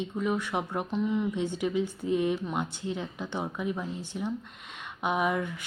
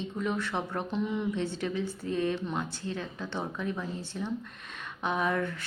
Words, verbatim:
এগুলো সব রকম ভেজিটেবলস দিয়ে মাছের একটা তরকারি বানিয়েছিলাম। আর